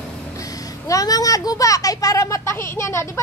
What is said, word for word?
Nga mga guba, kay para matahi niya na. Di ba